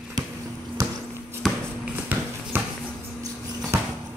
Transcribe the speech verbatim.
(no speech)